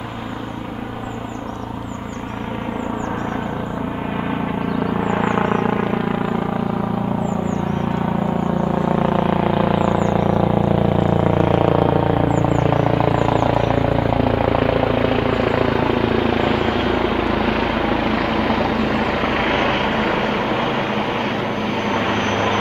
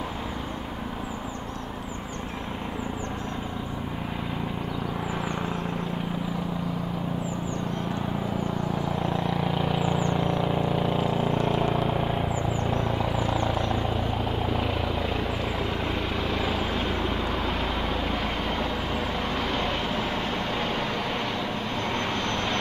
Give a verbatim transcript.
(no speech)